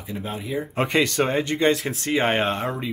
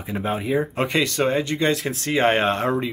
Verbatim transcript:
talking about here. Okay, so as you guys can see, I uh, already